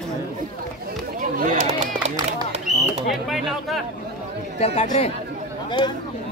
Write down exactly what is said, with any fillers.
चल काट रहे